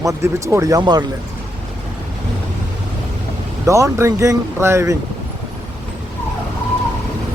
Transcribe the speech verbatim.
മദ്യപിച്ച് ഓടിക്കാൻ പാടില്ല. Don't drinking driving.